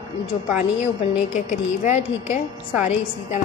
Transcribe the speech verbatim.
जो पानी है उबलने के करीब है, ठीक है। सारे इसी तरह